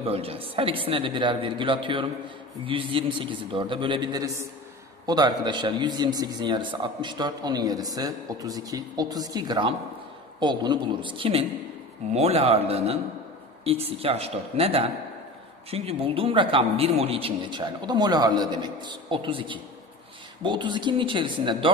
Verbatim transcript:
böleceğiz. Her ikisine de birer virgül atıyorum. yüz yirmi sekizi dörde bölebiliriz. O da arkadaşlar yüz yirmi sekizin yarısı altmış dört, onun yarısı otuz iki. otuz iki gram olduğunu buluruz. Kimin? Mol ağırlığının X iki H dört. Neden? Çünkü bulduğum rakam bir molü için geçerli. O da mol ağırlığı demektir. otuz iki. Bu otuz ikinin içerisinde dört